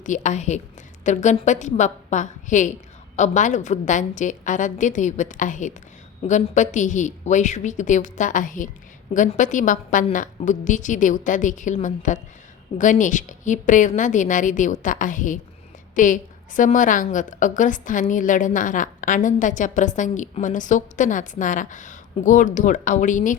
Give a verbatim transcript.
ती आहे. तर गणपती बाप्पा हे अबालवृद्धांचे आराध्य दैवत आहेत. गणपती ही वैश्विक देवता आहे. गणपती बाप्पांना बुद्धीची देवता देखील म्हणतात. गणेश ही प्रेरणा देणारी देवता आहे. ते समरांगत अग्रस्थानी लढणारा, आनंदाच्या प्रसंगी मनसोक्त नाचणारा, गोडधोड आवडीने